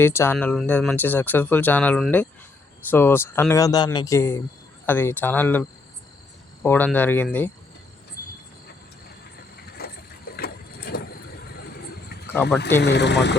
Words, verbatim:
Channel ఉంది, అది మంచి సక్సెస్ఫుల్ ఛానల్ ఉండి సో సడన్గా దానికి అది ఛానల్ పోవడం జరిగింది. కాబట్టి మీరు మాకు